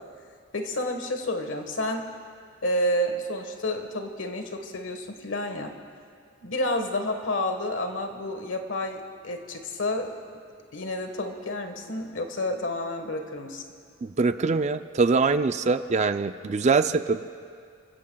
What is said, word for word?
Peki sana bir şey soracağım. Sen e, sonuçta tavuk yemeyi çok seviyorsun filan ya. Biraz daha pahalı ama bu yapay et çıksa yine de tavuk yer misin yoksa tamamen bırakır mısın? Bırakırım ya. Tadı aynıysa yani güzelse tadı